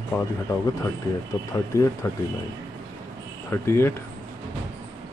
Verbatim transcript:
पाँच घटाओगे thirty eight, तो thirty eight thirty nine, thirty eight